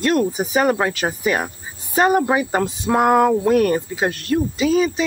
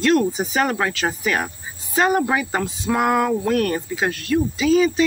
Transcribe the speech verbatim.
you to celebrate yourself. Celebrate them small wins because you did things.